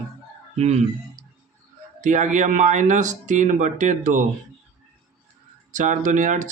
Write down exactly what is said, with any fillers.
हम्म तो आ गया माइनस तीन बटे दो, चार दूनी आठ,